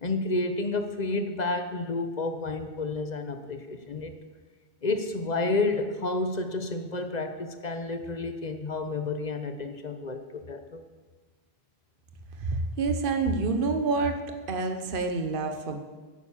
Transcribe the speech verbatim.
and creating a feedback loop of mindfulness and appreciation. It it's wild how such a simple practice can literally change how memory and attention work together. Yes, and you know what else I love